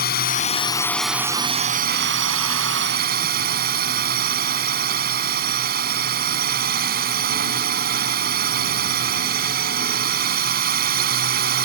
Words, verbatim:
(no speech)